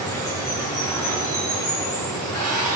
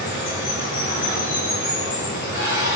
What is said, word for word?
(no speech)